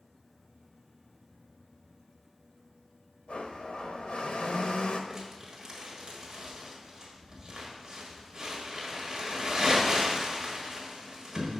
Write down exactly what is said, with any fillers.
(no speech)